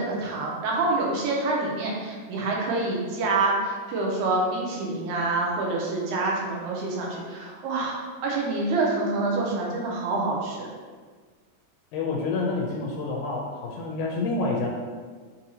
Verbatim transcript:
的糖，然后有些它里面你还可以加，譬如说冰淇淋啊，或者是加什么东西上去，哇！而且你热腾腾的做出来，真的好好吃。哎，我觉得那你这么说的话，好像应该是另外一家